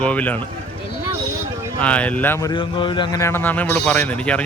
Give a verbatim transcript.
കോവിലാണ്. ആ എല്ലാ മുരുകൻ കോവിലും അങ്ങനെയാണെന്നാണ് ഇവിടെ പറയുന്നത്. എനിക്കറിയാം.